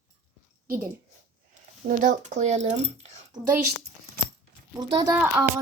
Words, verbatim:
Gidin. Bunu da koyalım. Burada işte burada da